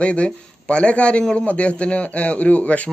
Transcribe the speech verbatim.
അതായത് പല കാര്യങ്ങളും അദ്ദേഹത്തിന് ഒരു വിഷമം